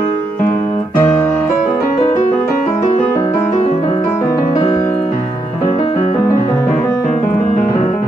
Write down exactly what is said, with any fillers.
(no speech)